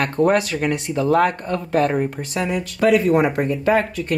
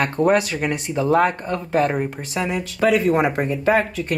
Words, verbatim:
macOS, you're going to see the lack of battery percentage, but if you want to bring it back, you can